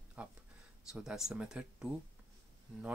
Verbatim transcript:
up. So that's the method to not